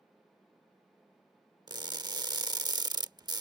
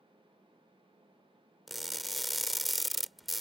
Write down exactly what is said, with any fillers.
(no speech)